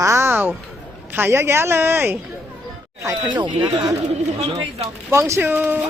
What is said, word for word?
ว้าวขายเยอะแยะเลยขายขนมนะคะบองชู